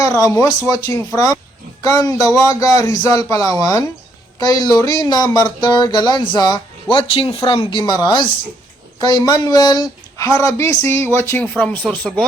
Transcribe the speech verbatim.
Ramos watching from Candawaga, Rizal, Palawan. Kay Lorena Marter Galanza watching from Guimaras. Kay Manuel Harabisi watching from Sorsogon.